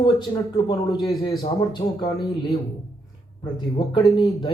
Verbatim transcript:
వచ్చినట్లు పనులు చేసే సామర్థ్యం కానీ లేవు. ప్రతి ఒక్కడిని